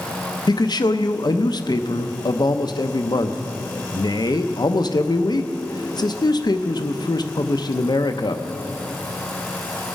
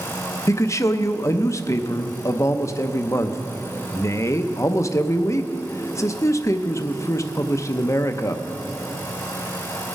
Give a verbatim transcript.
He could show you a newspaper of almost every month, nay, almost every week, since newspapers were first published in America.